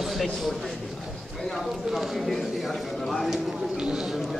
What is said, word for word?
Thank you.